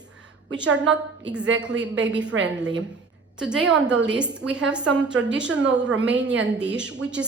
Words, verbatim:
which are not exactly baby friendly. Today on the list we have some traditional Romanian dish which is